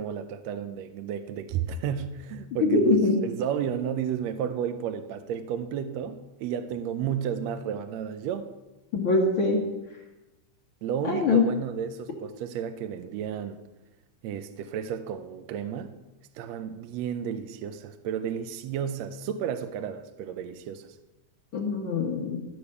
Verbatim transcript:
como la trataron de, de, de quitar, porque pues, es obvio, ¿no? Dices, mejor voy por el pastel completo y ya tengo muchas más rebanadas yo. Pues sí. Lo Ay, único no. bueno de esos postres era que vendían este, fresas con crema, estaban bien deliciosas, pero deliciosas, súper azucaradas, pero deliciosas. Mm.